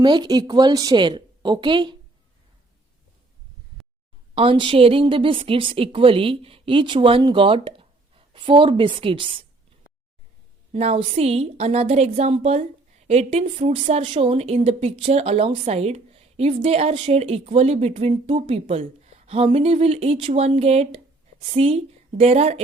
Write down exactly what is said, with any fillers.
make equal share. Okay? On sharing the biscuits equally, each one got four biscuits. Now see another example. eighteen fruits are shown in the picture alongside. If they are shared equally between two people, how many will each one get? See, there are